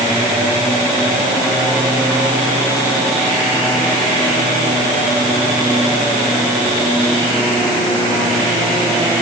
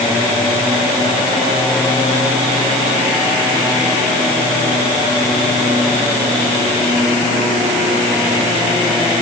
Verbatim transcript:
(no speech)